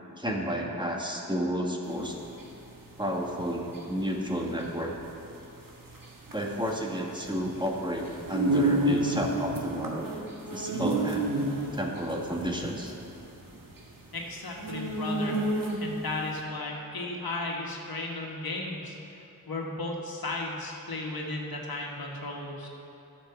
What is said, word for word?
can bypass the world's most powerful neutral network by forcing it to operate under a suboptimal physical and temporal conditions. Exactly, brother. And that is why A I is great on games, where both sides play within the time controls.